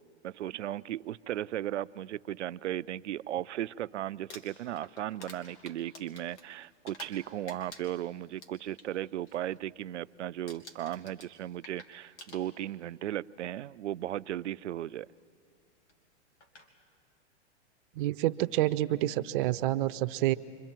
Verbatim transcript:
मैं सोच रहा हूँ कि उस तरह से अगर आप मुझे कोई जानकारी दें कि ऑफिस का काम जैसे कहते हैं ना आसान बनाने के लिए कि मैं कुछ लिखूं वहाँ पे और वो मुझे कुछ इस तरह के उपाय दे कि मैं अपना जो काम है जिसमें मुझे दो तीन घंटे लगते हैं वो बहुत जल्दी से हो जाए। जी, फिर तो चैट जीपीटी सबसे आसान और सबसे